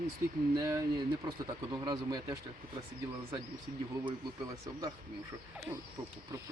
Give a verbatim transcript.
Він стоїть не, не, не просто так. Одного разу моя теща, яка сиділа на задньому сидінні, головою влупилася в дах, тому що ну,